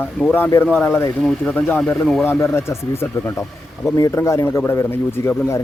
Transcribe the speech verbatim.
നൂറ് ആംപിയർ എന്ന് പറയാനുള്ളത് ഇത് നൂറ്റി ഇരുപത്തഞ്ച് ആംപിയറിൽ നൂറ് ആംപിയറിൻ്റെ എച്ച് എസ് ബി സെറ്റ് എടുക്കണം കേട്ടോ. അപ്പോൾ മീറ്ററും കാര്യങ്ങളൊക്കെ ഇവിടെ വരുന്നത് യു ജി കേബിളും കാര്യങ്ങളും